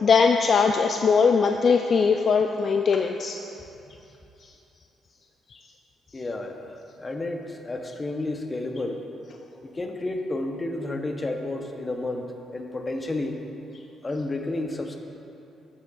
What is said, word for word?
then charge a small monthly fee for maintenance. Yeah, and it's extremely scalable. You can create twenty to thirty chatbots in a month and potentially earn recurring subscription